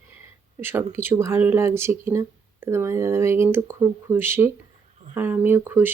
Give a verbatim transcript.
সব কিছু ভালো লাগছে কিনা। তো তোমার দাদাভাই কিন্তু খুব খুশি আর আমিও খুশি।